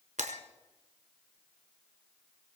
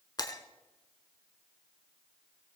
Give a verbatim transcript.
(no speech)